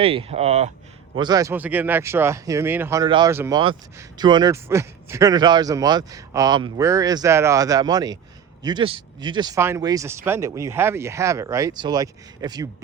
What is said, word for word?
Hey, uh, wasn't I supposed to get an extra, you know what I mean, one hundred dollars a month, two hundred dollars, three hundred dollars a month? Um, where is that uh, that money? You just you just find ways to spend it. When you have it, you have it, right? So like if you